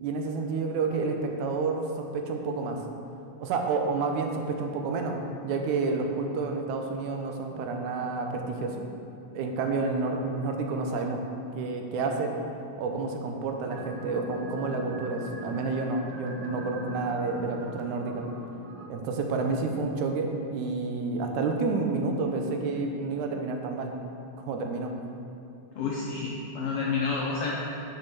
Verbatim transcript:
Y en ese sentido yo creo que el espectador sospecha un poco más. O sea, o, o más bien sospecha un poco menos, ya que los cultos en Estados Unidos no son para nada prestigiosos. En cambio, en el nor- nórdico no sabemos qué, qué hace o cómo se comporta la gente o cómo, cómo es la cultura. Al menos yo no, yo no conozco nada de, de la cultura nórdica. Entonces para mí sí fue un choque y hasta el último minuto pensé que no iba a terminar tan mal como terminó. Uy, sí, cuando terminó, o sea,